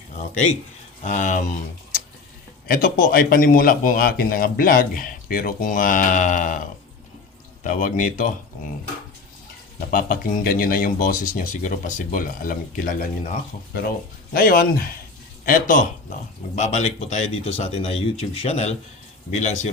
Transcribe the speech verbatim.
Okay. Um, ito po ay panimula po ang akin nga vlog. Pero kung uh, tawag nito, kung napapakinggan nyo na yung boses nyo, siguro possible. Alam, kilala nyo na ako. Pero ngayon, eto, no, magbabalik po tayo dito sa atin na YouTube channel bilang si